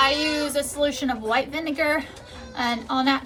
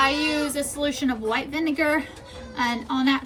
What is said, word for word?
I use a solution of white vinegar and all natural